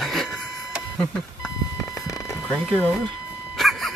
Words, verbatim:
Crank it over.